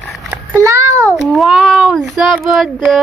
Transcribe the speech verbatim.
वाव जबरदस्त।